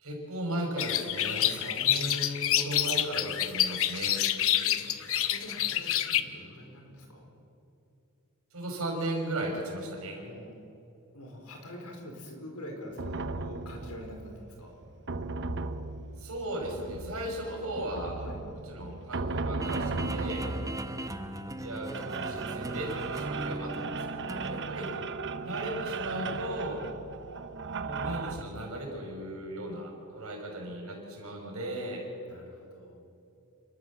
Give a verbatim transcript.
結構前からですね、さんねんほど前からだと思いますね。さんねんはちねん、どれぐらいになるんですか？ちょうどさんねんぐらい経ちましたね。もう働き始めてすぐぐらいからそれを感じられなくなったんですか？そうですね、最初の方ははもちろん環境が新しくて、打ち合わせとか申請でっていうのがあったんですけども、やっぱり慣れてしまうと、もう毎日の流れというような捉え方になってしまうので、い。なるほど。